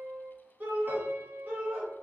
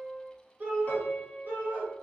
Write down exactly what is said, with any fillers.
(no speech)